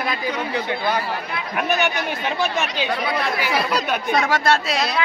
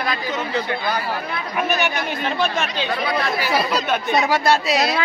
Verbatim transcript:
अन्नदाते सरबत दाते सरबत दाते सरबत दाते